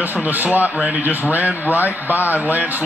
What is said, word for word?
Just from the slot, Randy just ran right by Lance